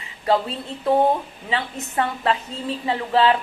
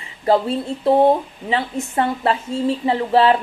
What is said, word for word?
Gawin ito ng isang tahimik na lugar